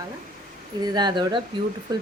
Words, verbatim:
இதுதான் அதோட பியூட்டிஃபுல்